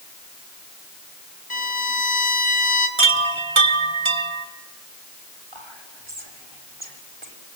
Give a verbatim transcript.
are listening to deep